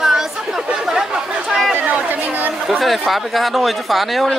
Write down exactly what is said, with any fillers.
Sắp vào khu rồi đấy mà không cho em. Cái phá với cái Hà Nội chứ phá nếu